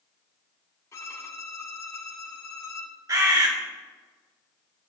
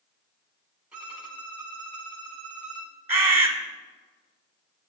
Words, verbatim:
(no speech)